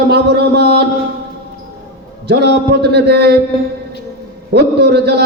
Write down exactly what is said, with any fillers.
মাহবুব রহমান জনপ্রতিনিধি উত্তর জেলা